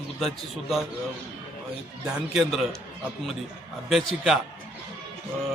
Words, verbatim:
बुद्धाची सुद्धा ध्यान केंद्र आतमध्ये अभ्यासिका